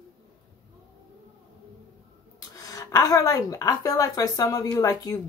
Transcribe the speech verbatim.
I heard like, I feel like for some of you, like you